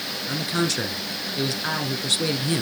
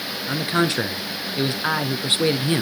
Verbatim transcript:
On the contrary, it was I who persuaded him.